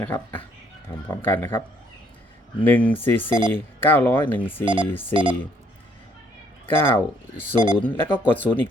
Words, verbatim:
นะครับทำพร้อมกันนะครับหนึ่ง สี่ สี่ เก้าร้อย หนึ่ง สี่ สี่ เก้า ศูนย์แล้วก็กดศูนย์อีก